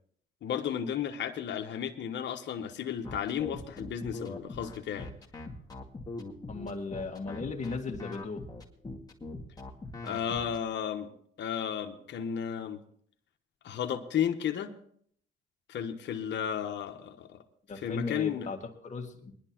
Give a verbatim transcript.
برضو من ضمن الحاجات اللي ألهمتني إن أنا أصلا أسيب التعليم وأفتح البيزنس الخاص بتاعي. امال امال ايه اللي بينزل زبدو؟ آه آه كان آه، هضبتين كده في ال في ال آه، ده في فيلم ايه؟ بتاع مكان. توم كروز؟